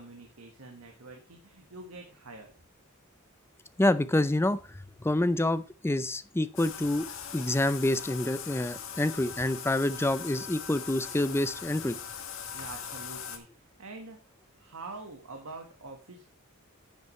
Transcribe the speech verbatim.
communication, networking, you get higher. Yeah, because you know, government job is equal to exam based uh, entry, and private job is equal to skill based entry. Yeah, absolutely. And how about office